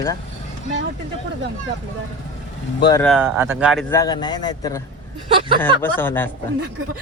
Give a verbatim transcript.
का नाही हॉटेलच्या पुढे जाऊन आपलं गाडी. बरं आता गाडीत जागा नाही नाहीतर बसवलं असतं.